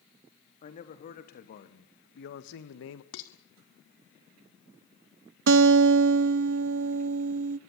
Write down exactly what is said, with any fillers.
I never heard of Ted Martin beyond seeing the name.